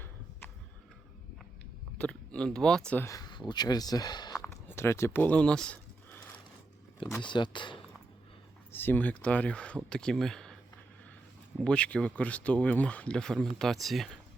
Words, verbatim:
Два, це виходить третє поле у нас. п'ятдесят сім гектарів. От такі ми бочки використовуємо для ферментації.